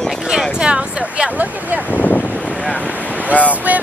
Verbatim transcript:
I can't tell. So yeah, look at him. Yeah. Well. Swim